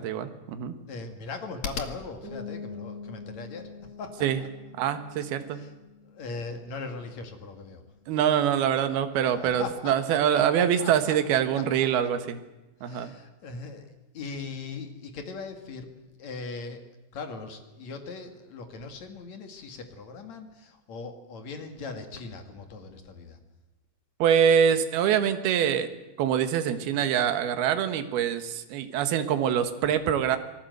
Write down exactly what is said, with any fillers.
igual. Uh-huh. eh, mira, como el Papa Nuevo, fíjate, que me, lo, que me enteré ayer. Sí, ah, sí, es cierto. Eh, no eres religioso, por lo que veo. No, no, no, la verdad no, pero, pero no, o sea, había visto así de que algún reel o algo así. Ajá. Eh, y, ¿Y qué te iba a decir? Eh, claro, los I O T, lo que no sé muy bien es si se programan o, o vienen ya de China, como todo en esta vida. Pues obviamente, como dices, en China ya agarraron y pues y hacen como los preprogramas